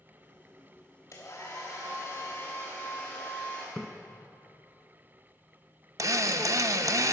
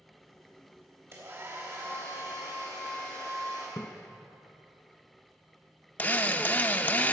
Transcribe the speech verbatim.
(no speech)